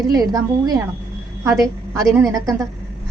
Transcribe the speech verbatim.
എഴുതാൻ പോവുകയാണോ? അതെ, അതിന് നിനക്കെന്താ?